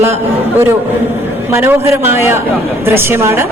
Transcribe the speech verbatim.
ഒരു മനോഹരമായ ദൃശ്യമാണ്.